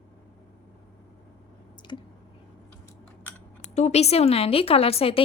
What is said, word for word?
Two పీసే ఉన్నాయండి. Colours అయితే